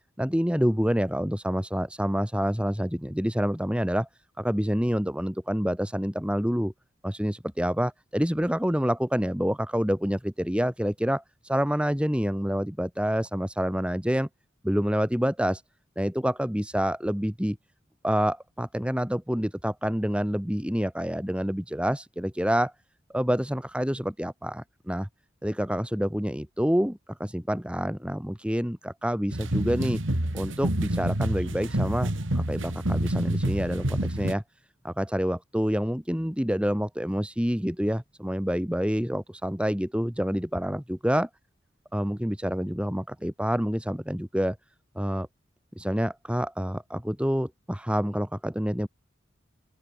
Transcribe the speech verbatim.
Nanti ini ada hubungan ya Kak, untuk sama sela sama saran-saran selanjutnya. Jadi saran pertamanya adalah, Kakak bisa nih untuk menentukan batasan internal dulu. Maksudnya seperti apa, tadi sebenarnya Kakak udah melakukan ya, bahwa Kakak udah punya kriteria kira-kira saran mana aja nih yang melewati batas, sama saran mana aja yang belum melewati batas. Nah itu Kakak bisa lebih di, eee, patenkan ataupun ditetapkan dengan lebih ini ya Kak ya, dengan lebih jelas kira-kira, eee, batasan Kakak itu seperti apa. Nah, ketika Kakak sudah punya itu, Kakak simpan kan. Nah mungkin Kakak bisa juga nih untuk bicarakan baik-baik sama kakak ipar Kakak, misalnya di sini ya dalam konteksnya ya. Kakak cari waktu yang mungkin tidak dalam waktu emosi gitu ya, semuanya baik-baik, waktu santai gitu, jangan di depan anak juga, eee, mungkin bicarakan juga sama kakak ipar, mungkin sampaikan juga, eee, misalnya, "Kak, eee, aku tuh paham kalau Kakak tuh niatnya"